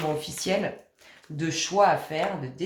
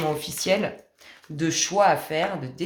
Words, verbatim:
officiel de choix à faire, de